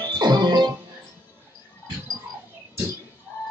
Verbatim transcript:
(no speech)